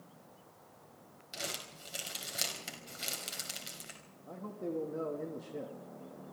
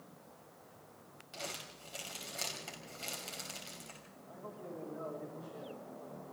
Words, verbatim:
I hope they will go in the ship.